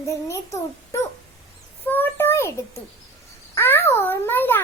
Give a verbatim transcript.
തൊട്ടു ഫോട്ടോ എടുത്തു. ആ ഓർമ്മ